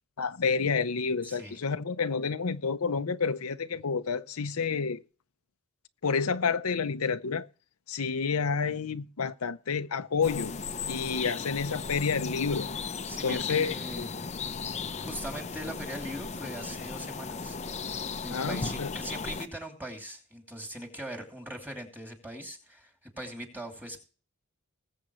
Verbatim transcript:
Feria del libro, exacto. Eso Sí. es algo que no tenemos en todo Colombia, pero fíjate que en Bogotá sí se, por esa parte de la literatura, sí hay bastante apoyo y hacen esa feria del libro. Sí, mira, Entonces, eh, justamente la Feria del Libro fue hace dos semanas en un ah, país, sí, súper. porque siempre invitan a un país, entonces tiene que haber un referente de ese país. El país invitado fue